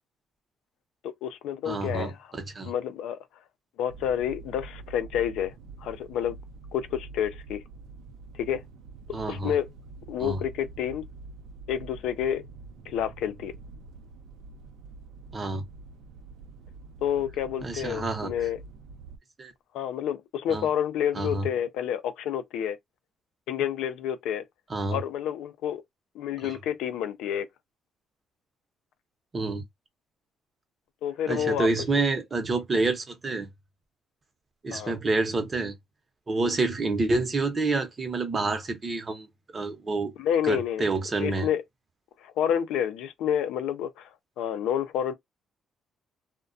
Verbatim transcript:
तो उसमें बताऊँ हाँ, क्या है, हाँ। अच्छा। मतलब अ, बहुत सारी दस फ्रैंचाइज़ है, हर मतलब कुछ-कुछ स्टेट्स की, ठीक है? तो हाँ, हाँ। उसमें वो हाँ। क्रिकेट टीम एक-दूसरे के खिलाफ खेलती है। हाँ। तो क्या बोलते अच्छा, हैं हाँ, हाँ। उसमें, इससे हाँ, मतलब उसमें हाँ। फॉरेन प्लेयर्स भी हाँ, होते हाँ। हैं, पहले ऑक्शन होती है, इंडियन प्लेयर्स भी होते हैं हाँ। और मतलब उनको मिल-जुल हाँ। के टीम बनती है एक। हुँ। तो फिर वो अच्छा, तो आपस में, इसमें अ, जो प्लेयर्स होते हैं इसमें हाँ, प्लेयर्स होते हैं, वो सिर्फ़ इंडियंस ही होते हैं या कि मतलब बाहर से भी हम अ, वो नहीं, नहीं, नहीं, करते ऑक्शन नहीं, में? इसमें फॉरेन प्लेयर जिसने मतलब अ, नॉन फॉरेन